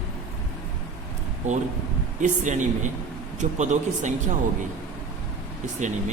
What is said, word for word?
और इस श्रेणी में जो पदों की संख्या होगी, इस श्रेणी में